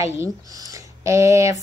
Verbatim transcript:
aí. É,